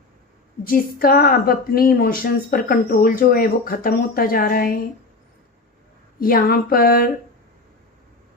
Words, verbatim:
जिसका अब अपनी इमोशंस पर कंट्रोल जो है वो ख़त्म होता जा रहा है। यहाँ पर